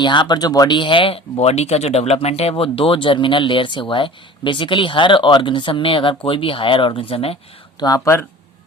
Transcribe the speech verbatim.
यहाँ पर जो बॉडी है, बॉडी का जो डेवलपमेंट है वो दो जर्मिनल लेयर से हुआ है। बेसिकली हर ऑर्गेनिज्म में अगर कोई भी हायर ऑर्गेनिज्म है तो यहाँ पर